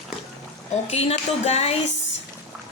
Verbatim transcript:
Okay na to guys.